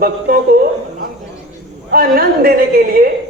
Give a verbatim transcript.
भक्तों को आनंद देने के लिए